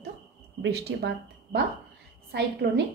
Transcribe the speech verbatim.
বৃষ্টিপাত বা সাইক্লোনিক